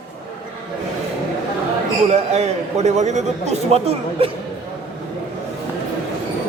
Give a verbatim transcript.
Boleh, eh, kau dia bagi tu tus batul.